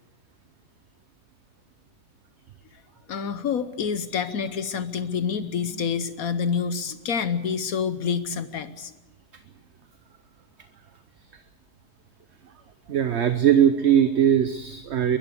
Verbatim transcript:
Uh, hope is definitely something we need these days. Uh, the news can be so bleak sometimes. Yeah, absolutely, it is. I